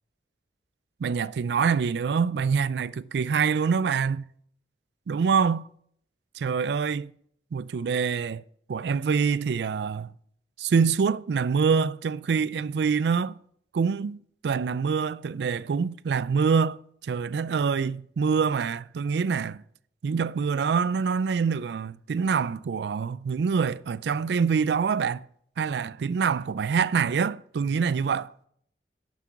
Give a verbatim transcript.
Bài nhạc thì nói làm gì nữa, bài nhạc này cực kỳ hay luôn đó bạn, đúng không? Trời ơi, một chủ đề của em vê thì ờ, xuyên suốt là mưa, trong khi em vê nó cũng toàn là mưa, tựa đề cũng là mưa. Trời đất ơi, mưa mà tôi nghĩ là những giọt mưa đó nó nó nên được ờ, tiếng lòng của những người ở trong cái em vê đó á bạn, hay là tiếng lòng của bài hát này á, tôi nghĩ là như vậy.